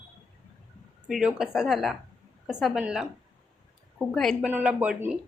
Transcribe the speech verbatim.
Video कसा झाला, कसा बनला, खूप घाईत बनवला बर्ड मी.